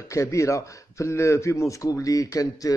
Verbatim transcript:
كبيره في في موسكو اللي كانت